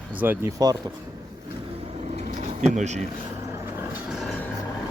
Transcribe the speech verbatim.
задній фартух і ножі.